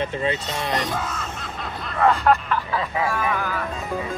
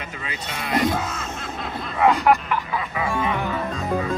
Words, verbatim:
At the right time.